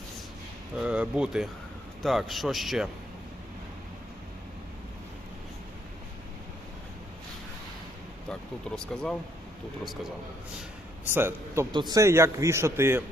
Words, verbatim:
е, бути. Так, що ще? Так, тут розказав, тут розказав. Все. Тобто це як вішати